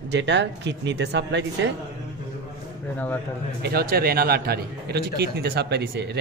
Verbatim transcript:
যেটা কিডনিতে সাপ্লাই দিছে রেনাল আর্টারি। এটা হচ্ছে রেনাল আর্টারি, এটা হচ্ছে কিডনিতে সাপ্লাই দিছে।